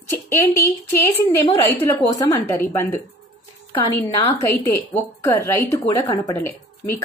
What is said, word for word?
ఏంటి చేసిందేమో రైతుల కోసం అంటారు ఈ బంద్, కానీ నాకైతే ఒక్క రైతు కూడా కనపడలే. మీకు